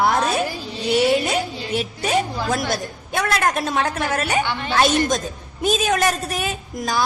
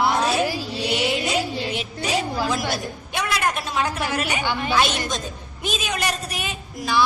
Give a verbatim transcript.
ஆறு ஏழு எட்டு ஒன்பது. எவ்வளவுடா கண்ணு மடக்குல வரல? ஐம்பது. மீதி எவ்வளவு இருக்குது?